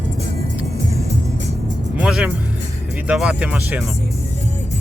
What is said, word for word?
Можемо віддавати машину.